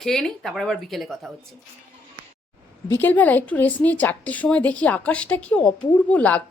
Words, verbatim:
খেয়ে নিই, তারপর আবার বিকেলে কথা হচ্ছে। বিকেলবেলা একটু রেস্ট নিয়ে চারটের সময় দেখি আকাশটা কি অপূর্ব লাগ